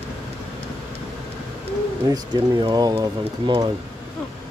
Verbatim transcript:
At least give me all of them, come on.